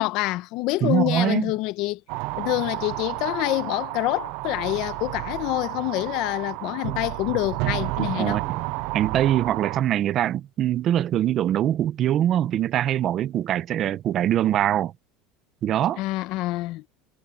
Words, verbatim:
ngọt à? Không biết Đúng luôn nha. Bình rồi. thường là chị bình thường là chị chỉ có hay bỏ cà rốt với lại à, củ cải thôi, không nghĩ là là bỏ hành tây cũng được. Hay, cái này Đúng hay rồi. đó. Hành tây, hoặc là trong này người ta ừ, tức là thường như kiểu nấu hủ tiếu đúng không, thì người ta hay bỏ cái củ cải chạy- củ cải đường vào. Thì đó. À à